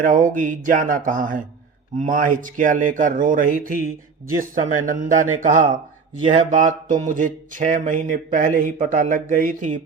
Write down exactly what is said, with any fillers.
रहोगी, जाना कहाँ है। माँ हिचकियाँ लेकर रो रही थी। जिस समय नंदा ने कहा, यह बात तो मुझे छह महीने पहले ही पता लग गई थी,